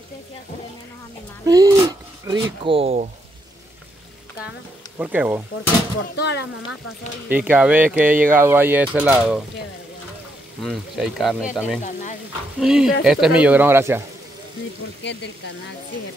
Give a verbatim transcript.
Rico. Cama. ¿Por qué vos? Porque por todas las mamás pasó. Y, y cada vez que he llegado ahí a ese lado. Qué vergüenza. Mm, si hay carne este también. Este es mío, gran gracias. ¿Y por qué es del canal? Sí,